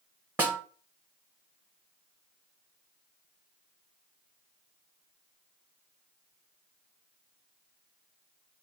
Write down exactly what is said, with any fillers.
(no speech)